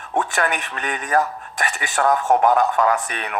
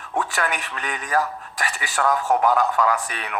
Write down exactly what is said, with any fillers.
والثاني في مليلية تحت إشراف خبراء فرنسيين